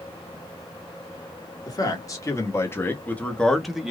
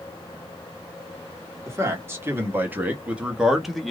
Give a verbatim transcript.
The facts given by Drake with regard to the